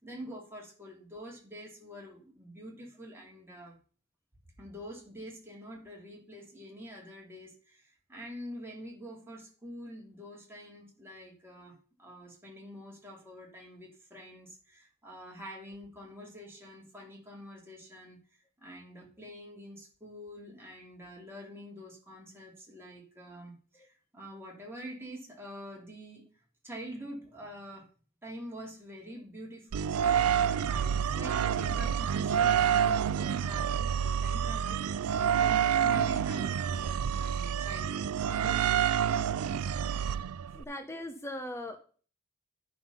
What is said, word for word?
then go for school. Those days were beautiful, and uh, those days cannot uh, replace any other days. And when we go for school, those times, like uh, uh, spending most of our time with friends, uh, having conversation, funny conversation, and uh, playing in school, and uh, learning those concepts, like um, uh, whatever it is, uh, the childhood uh, time was very beautiful. That is uh,